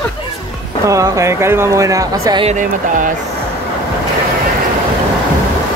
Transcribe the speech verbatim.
Okay, kalma muna kasi ayun na yung mataas.